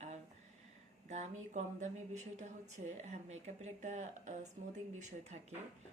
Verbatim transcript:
আর দামি কম দামি বিষয়টা হচ্ছে হ্যাঁ মেকআপের একটা স্মুথিং বিষয় থাকে,